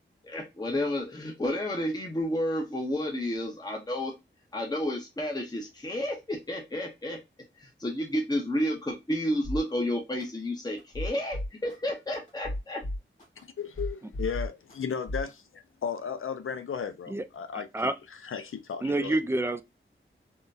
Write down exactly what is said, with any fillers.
Whatever, whatever the Hebrew word for what is, I know, I know in Spanish is que. So you get this real confused look on your face and you say que. Yeah, you know that's. Oh, Elder Brandon, go ahead, bro. Yeah. I, I, keep, I, I keep talking. No, you're good. I was,